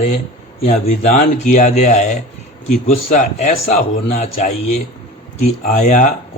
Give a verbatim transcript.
यहाँ विधान किया गया है कि गुस्सा ऐसा होना चाहिए कि आया